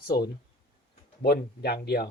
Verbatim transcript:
ศูนย์บนอย่างเดียว